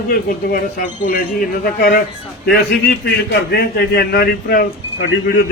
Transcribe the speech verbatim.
ਗੁਰਦੁਆਰਾ ਸਾਹਿਬ ਕੋਲ ਹੈ ਜੀ ਇਹਨਾਂ ਦਾ ਘਰ, ਤੇ ਅਸੀਂ ਵੀ ਅਪੀਲ ਕਰਦੇ ਹਾਂ ਚਾਹੀਦੀ ਐਨ ਆਰ ਆਈ ਭਰਾ ਸਾਡੀ ਵੀਡੀਓ